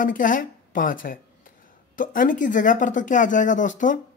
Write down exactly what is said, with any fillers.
मान क्या है, पाँच है। तो n की जगह पर तो क्या आ जाएगा दोस्तों,